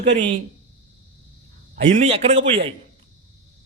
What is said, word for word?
కానీ అవన్నీ ఎక్కడికి పోయాయి?